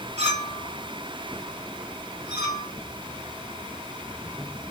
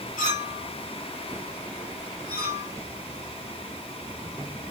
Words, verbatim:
(no speech)